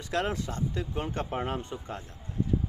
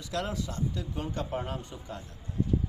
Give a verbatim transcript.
नमस्कार। सात्विक गुण का परिणाम सुख कहा जाता है।